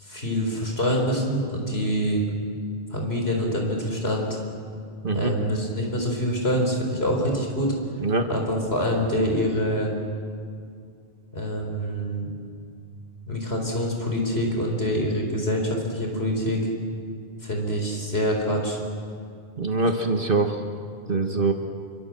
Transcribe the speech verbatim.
viel versteuern müssen und die Familien und der Mittelstand, Mhm. ähm, müssen nicht mehr so viel besteuern. Das finde ich auch richtig gut. Ja. Aber vor allem der ihre ähm, Migrationspolitik und der ihre gesellschaftliche Politik finde ich sehr Quatsch. Ja, finde ich auch. Also